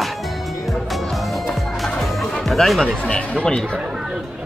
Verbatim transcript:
ただいまですね、どこにいるか